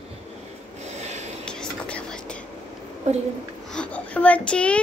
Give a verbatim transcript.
क्या इसको क्या बोलते हैं? बच्चे